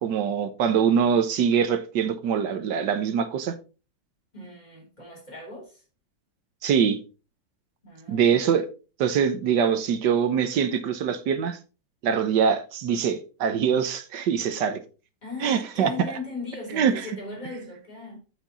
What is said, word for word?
como cuando uno sigue repitiendo como la, la, la misma cosa. Mm, ¿como estragos? Sí, de eso, Ah, entonces, digamos, si yo me siento y cruzo las piernas, la rodilla dice adiós y se sale. ah, ya, ya entendí, o sea, que se te vuelve a dislocar.